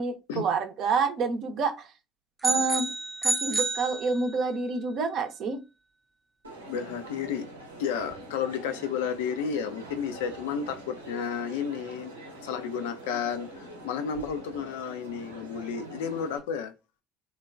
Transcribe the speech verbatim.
keluarga dan juga, eee, kasih bekal ilmu bela diri juga nggak sih? Bela diri, ya kalau dikasih bela diri ya mungkin bisa, cuman takutnya ini, salah digunakan, malah nambah untuk nge ini, ngebully. Jadi menurut aku ya